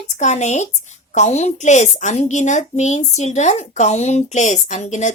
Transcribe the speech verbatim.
connects countless. Unginat means children countless. Unginat